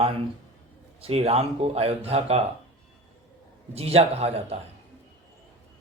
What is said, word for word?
भगवान श्री राम को अयोध्या का जीजा कहा जाता है।